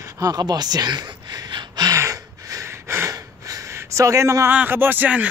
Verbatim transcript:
mga kaboss yan. So again mga kaboss yan,